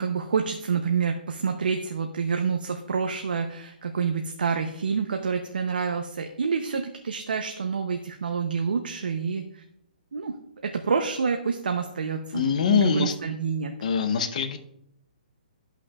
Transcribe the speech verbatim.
как бы хочется, например, посмотреть вот и вернуться в прошлое, какой-нибудь старый фильм, который тебе нравился, или все-таки ты считаешь, что новые технологии лучше и, ну, это прошлое, пусть там остается, Ну, никакой нос- ностальгии нет? э, ностальгия